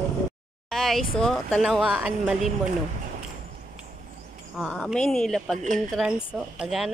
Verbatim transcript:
Guys, oh, tanawaan malimo no. Ah, may nila pag entrance oh, pagana